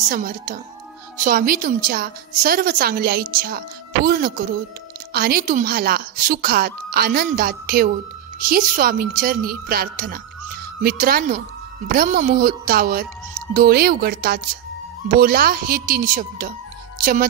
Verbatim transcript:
समर्थ. स्वामी तुमच्या सर्व चांगल्या इच्छा पूर्ण करोत आणि तुम्हाला सुखात आनंदात ठेवोत हीच स्वामींचरणी प्रार्थना. मित्रांनो, ब्रह्ममुहूर्तावर डोळे उघडताच बोला हे तीन शब्द चमत्कार